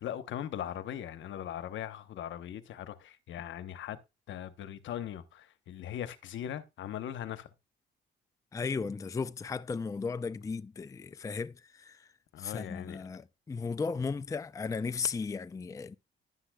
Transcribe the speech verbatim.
لا، وكمان بالعربية. يعني أنا بالعربية هاخد عربيتي هروح. يعني حتى بريطانيا اللي هي في جزيرة عملوا لها نفق. ايوه انت شفت حتى الموضوع ده جديد، فاهم؟ اه يعني. فموضوع ممتع، انا نفسي يعني